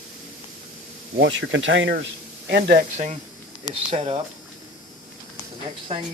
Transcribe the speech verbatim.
Once your container's indexing is set up, the next thing